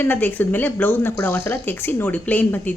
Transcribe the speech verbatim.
ತೆಗೆಸಿದ್ಮೇಲೆ ಬ್ಲೌಸ್ನ ಕೂಡ ಒಂದ್ಸಲ ತೆಗೆಸಿ ನೋಡಿ ಪ್ಲೇನ್ ಬಂದಿದೆ.